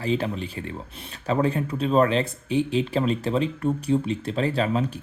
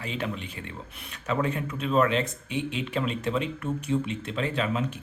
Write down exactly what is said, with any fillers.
Eight আমরা লিখে দেব। তারপর এখানে two to the power x, এই এইটকে আমরা লিখতে পারি টু কিউব লিখতে পারি, যার মান কি